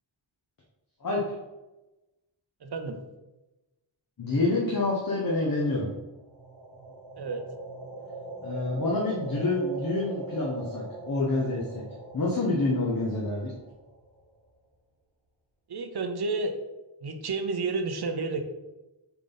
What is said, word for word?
Alp, Efendim, diyelim ki haftaya ben evleniyorum. evet. Ee, bana bir düğün, düğün planlasak, organize etsek. Nasıl bir düğün organize ederdik? İlk önce gideceğimiz yeri düşünebilirdik.